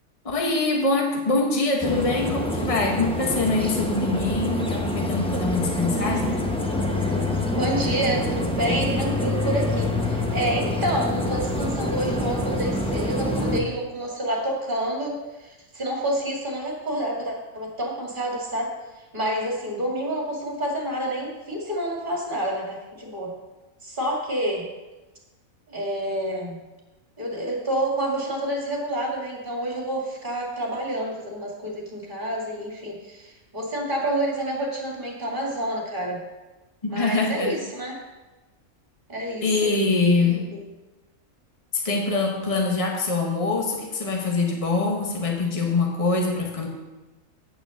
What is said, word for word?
Oi, bom, bom dia, tudo bem? Como que vai? Como tá sendo aí seu domingo? Tá aproveitando para dar uma descansada? Bom dia, tudo bem? Tranquilo por aqui. É, então, tô descansando hoje logo acordei cedo, acordei com o meu celular tocando. Se não fosse isso, eu não ia acordar, porque eu tava tão cansada, sabe? Mas, assim, domingo eu não costumo fazer nada, nem fim de semana eu não faço nada, né? De boa. Só que é, eu, eu tô com a rotina toda desregulada, né? Então hoje eu vou ficar trabalhando, fazendo umas coisas aqui em casa, e, enfim. Vou sentar pra organizar minha rotina também, que tá uma zona, cara. Mas é isso, né? É isso. E você tem plan- plano já para o seu almoço? O que que você vai fazer de bom? Você vai pedir alguma coisa para ficar?